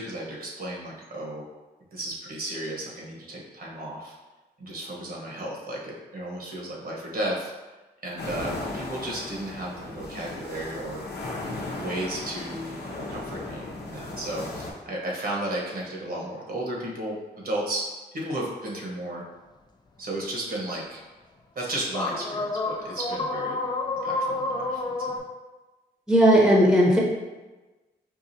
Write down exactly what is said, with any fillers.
Because I had to explain like, oh, like, this is pretty serious. Like I need to take time off and just focus on my health. Like it, it almost feels like life or death. And uh, people just didn't have the vocabulary or ways to comfort me. And so I, I found that I connected a lot more with older people, adults, people who have been through more. So it's just been like, that's just one experience, but it's been very impactful in my life. Yeah, and and